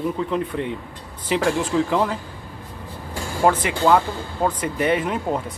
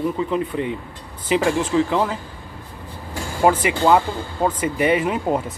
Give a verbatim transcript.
um cuicão de freio. Sempre é dois cuicão, né? Pode ser quatro, pode ser dez, não importa.